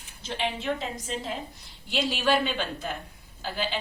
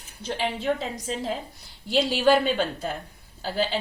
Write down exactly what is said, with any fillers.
जो एंजियोटेंसिन है ये लीवर में बनता है। अगर